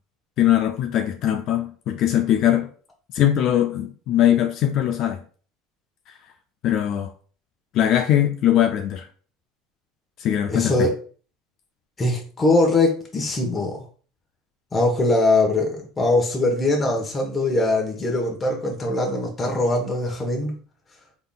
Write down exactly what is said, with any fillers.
Tiene una respuesta que es trampa, porque salpicar siempre lo, Magikarp siempre lo sabe, pero plagaje lo puede aprender. Así que la respuesta es Eso es, B. es correctísimo. Vamos con la, pre- vamos súper bien avanzando. Ya ni quiero contar cuánta plata nos está robando Benjamín.